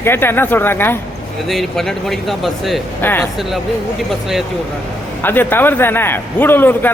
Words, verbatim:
கேட்டா என்ன சொல்றாங்க? இது பன்னெண்டு மணிக்கு தான் பஸ் பஸ் இல்லை அப்படி ஊட்டி பஸ்ல ஏற்றி விடுறாங்க. அது தவறு தானே. கூடலூருக்கு